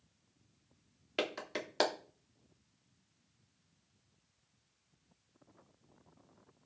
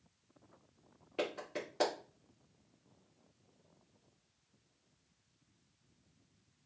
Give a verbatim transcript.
(no speech)